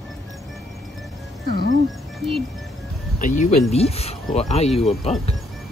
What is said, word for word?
Oh, you... Are you a leaf or are you a bug?